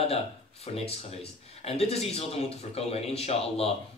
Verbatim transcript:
Dat voor niks geweest. En dit is iets wat we moeten voorkomen. En inshallah